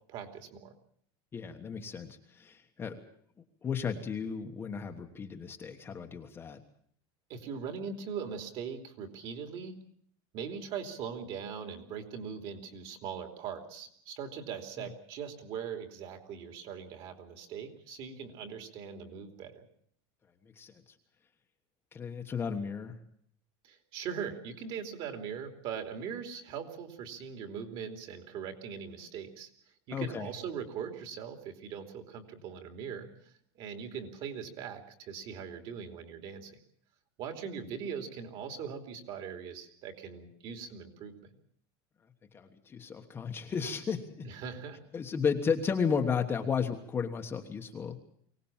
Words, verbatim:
practice more. Yeah, that makes sense. Uh, what should I do when I have repeated mistakes? How do I deal with that? If you're running into a mistake repeatedly, maybe try slowing down and break the move into smaller parts. Start to dissect just where exactly you're starting to have a mistake so you can understand the move better. Right, makes sense. Can I dance without a mirror? Sure, you can dance without a mirror, but a mirror's helpful for seeing your movements and correcting any mistakes. You can Okay. also record yourself if you don't feel comfortable in a mirror, and you can play this back to see how you're doing when you're dancing. Watching your videos can also help you spot areas that can use some improvement. I think I would be too self-conscious. So, but t- tell me more about that. Why is recording myself useful?